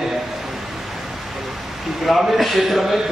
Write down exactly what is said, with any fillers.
ग्रामीण क्षेत्र में